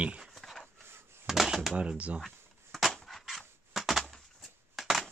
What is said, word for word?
Proszę bardzo.